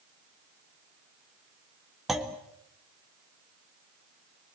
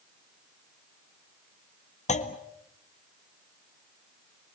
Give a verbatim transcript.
(no speech)